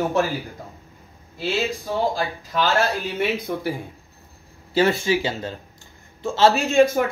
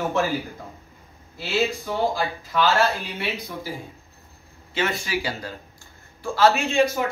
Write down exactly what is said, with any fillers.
ऊपर ही लिख देता हूँ, एक सौ अठारह एलिमेंट्स होते हैं केमिस्ट्री के अंदर। तो अब ये जो एक सौ